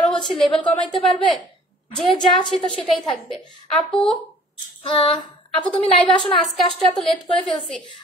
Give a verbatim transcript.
হচ্ছে লেভেল কমাইতে পারবে, যে যা আছে তো সেটাই থাকবে। আপু আপু তুমি লাইভে আসো না, আজকে আসতে এত লেট করে ফেলছি।